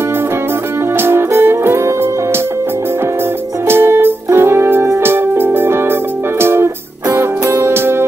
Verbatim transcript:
(no speech)